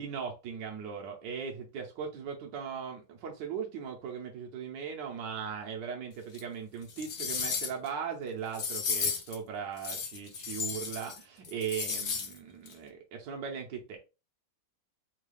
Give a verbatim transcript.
di Nottingham loro, e se ti ascolti soprattutto, forse l'ultimo è quello che mi è piaciuto di meno, ma è veramente praticamente un tizio che mette la base e l'altro che sopra ci, ci urla, e, e sono belli anche i te.